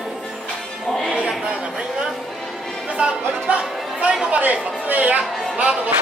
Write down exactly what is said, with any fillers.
ありがとうございます。皆さんこんにちは。最後まで撮影やスマートフォン